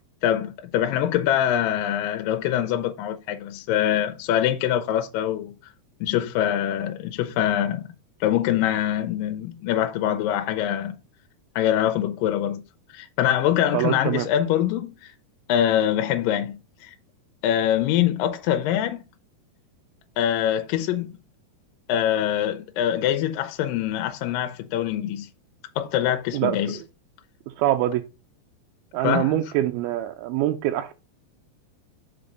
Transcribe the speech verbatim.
طب طب احنا ممكن بقى لو كده نظبط مع بعض حاجة، بس آه، سؤالين كده وخلاص بقى، ونشوف آه، نشوف آه، لو ممكن ن- ن- نبعت لبعض بقى حاجة حاجة لها علاقة بالكورة برضه. فأنا ممكن ممكن خلاص عندي تمام. سؤال برضه أه بحبه يعني. أه مين أكتر لاعب أه كسب أه آه، جايزة أحسن أحسن لاعب في الدوري الإنجليزي؟ أكتر لاعب كسب لا، الجايزة. صعبة دي. انا صح؟ ممكن ممكن